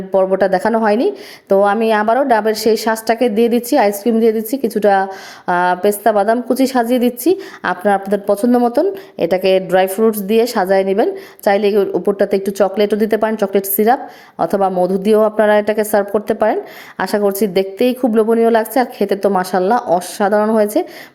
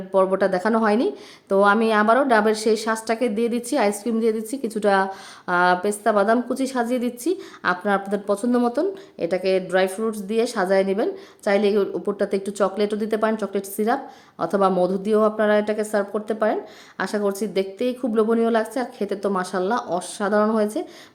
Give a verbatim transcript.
পর্বটা দেখানো হয়নি। তো আমি আবারও ডাবের সেই শাঁসটাকে দিয়ে দিচ্ছি, আইসক্রিম দিয়ে দিচ্ছি, কিছুটা পেস্তা বাদাম কুচি সাজিয়ে দিচ্ছি। আপনারা আপনাদের পছন্দ মতন এটাকে ড্রাই ফ্রুটস দিয়ে সাজায় নেবেন। চাইলে উপরটাতে একটু চকলেটও দিতে পারেন, চকলেট সিরাপ, অথবা মধু দিয়েও আপনারা এটাকে সার্ভ করতে পারেন। আশা করছি দেখতেই খুব লোভনীয় লাগছে, আর খেতে তো মাশাআল্লাহ অসাধারণ হয়েছে।